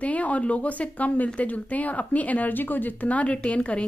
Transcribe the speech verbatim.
हैं और लोगों से कम मिलते जुलते हैं और अपनी एनर्जी को जितना रिटेन करेंगे